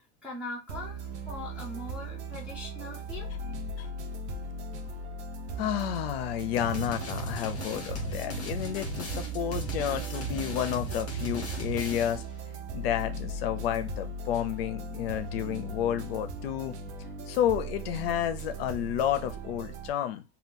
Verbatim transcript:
Kanaka for a more traditional feel. Ah, Yanaka, I have heard of that. Isn't it supposed uh, to be one of the few areas that survived the bombing uh, during World War two? So it has a lot of old charm.